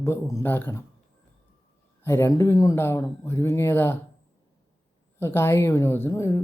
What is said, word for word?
ഉണ്ടാക്കണം. അത് രണ്ട് വിങ്ങുണ്ടാവണം. ഒരു വിങ് ഏതാ? കായിക വിനോദത്തിന് ഒരു